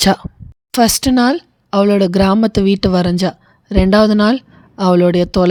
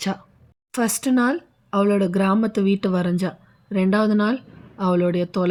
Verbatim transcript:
வச்சா. ஃபஸ்ட்டு நாள் அவளோட கிராமத்து வீட்டை வரைஞ்சா. ரெண்டாவது நாள் அவளுடைய தொலை